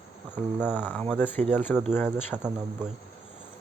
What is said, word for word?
আল্লাহ, আমাদের সিরিয়াল ছিল দুই হাজার সাতানব্বই।